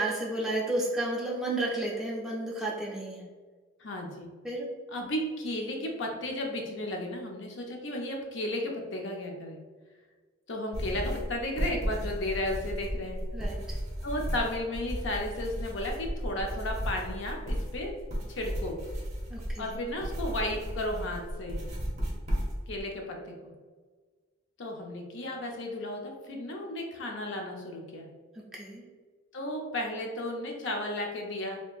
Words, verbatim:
प्यार से बुलाए तो उसका मतलब मन रख लेते हैं, मन दुखाते नहीं हैं। हाँ जी। फिर अभी केले के पत्ते जब बिकने लगे ना, हमने सोचा कि भई अब केले के पत्ते का क्या करें? तो हम केला का पत्ता देख रहे हैं, एक बार जो दे रहा है उसे देख रहे हैं। राइट। तो वो तमिल में ही इशारे से उसने बोला कि थोड़ा-थोड़ा पानी आप इस पे छिड़को ओके। और फिर ना उसको वाइप करो हाथ से, केले के पत्ते को। तो हमने किया वैसे ही धुला हुआ था, फिर ना उन्होंने खाना लाना शुरू किया। ओके। तो पहले तो उन्होंने चावल लाके दिया।